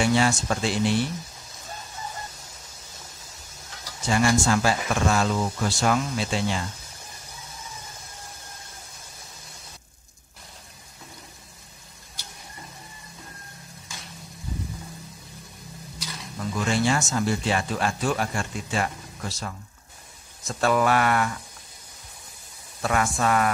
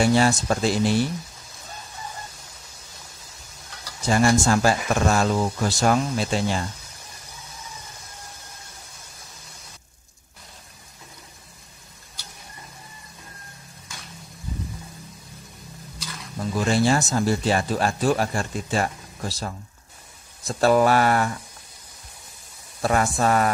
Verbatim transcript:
Gorengnya seperti ini, jangan sampai terlalu gosong metenya. Menggorengnya sambil diaduk-aduk agar tidak gosong. Setelah terasa